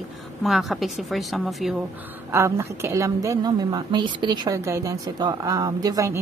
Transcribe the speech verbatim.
mga kapiksi, for some of you, um, nakikialam din, no? May, may spiritual guidance ito, um, divine